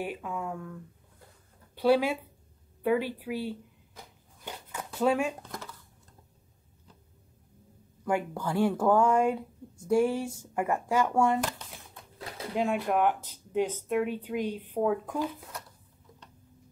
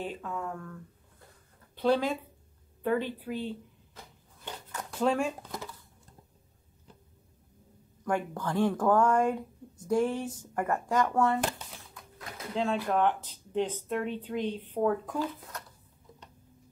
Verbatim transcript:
um, Plymouth, thirty-three Plymouth, like Bonnie and Clyde days. I got that one. Then I got this thirty-three Ford Coupe.